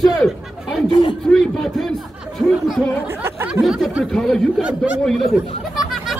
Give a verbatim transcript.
Sir, undo three buttons, through the top, lift up your collar, you guys don't worry, you know